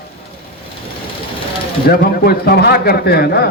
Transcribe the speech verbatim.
जब हम कोई सभा करते हैं ना,